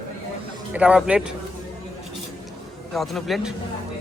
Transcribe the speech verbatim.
এটা আমার প্লেট, রত্ন প্লেট।